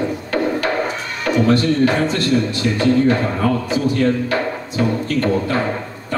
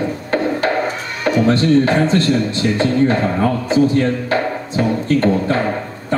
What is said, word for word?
我们是 Transition 前进乐团，然后昨天从英国到。